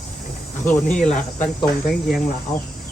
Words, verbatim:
เอาตัวนี้ล่ะตั้งตรงทั้งเอียงล่ะเอา